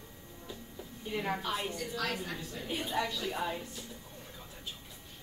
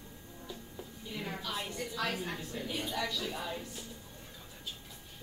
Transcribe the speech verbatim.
You didn't have to ice. It's ice, actually. It's actually ice.